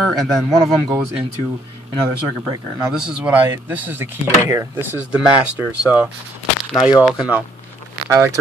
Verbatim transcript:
and then one of them goes into another circuit breaker. Now this is what I, this is the key right here. This is the master, so now you all can know. I like to